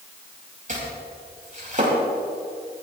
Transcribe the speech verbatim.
(no speech)